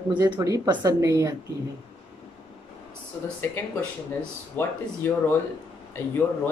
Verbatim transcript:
मुझे थोड़ी पसंद नहीं आती है। So the second question is, what is your role, your role